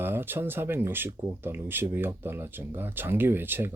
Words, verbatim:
천사백육십구억 달러, 육십이억 달러 증가, 장기 외채가